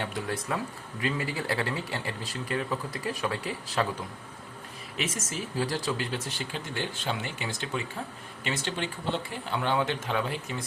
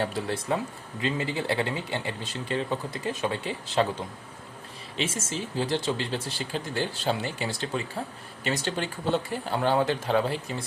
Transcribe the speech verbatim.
Abdullah Islam dream medical academic and admission কেয়ারের পক্ষ থেকে সবাইকে স্বাগতম। এইচএসসি দুই হাজার চব্বিশ ব্যাচের শিক্ষার্থীদের সামনে কেমিস্ট্রি পরীক্ষা। কেমিস্ট্রি পরীক্ষা উপলক্ষে আমরা আমাদের ধারাবাহিক কেমিস্ট্রি